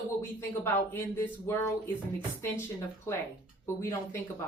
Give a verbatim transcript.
What we think about in this world is an extension of play, but we don't think about